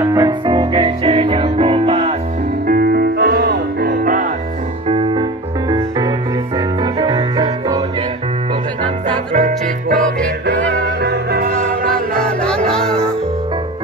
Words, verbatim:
삶 속에 제냥 로봇 어 로봇 Ludzie se tworzą czerwonie, może nam zawrócić głowie.